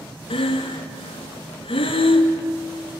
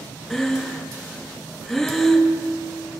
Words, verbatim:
(no speech)